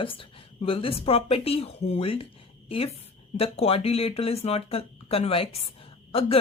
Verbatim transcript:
First, will this property hold if the quadrilateral is not con convex? अगर